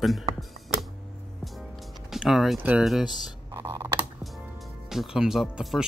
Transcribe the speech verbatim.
All right, there it is. Here comes up the first